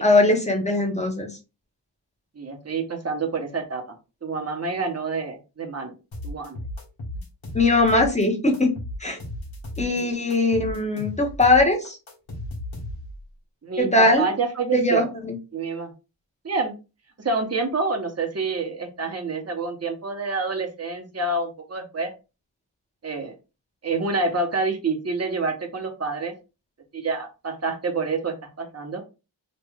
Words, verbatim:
adolescentes entonces. Sí, estoy pasando por esa etapa. Tu mamá me ganó de, de mano, tu mamá. Mi mamá sí. ¿Y tus padres? Mi ¿Qué tal? Ya falleció. Mi mamá. Bien. O sea, un tiempo, no sé si estás en esa, un tiempo de adolescencia o un poco después, eh, es una época difícil de llevarte con los padres. No sé si ya pasaste por eso, estás pasando.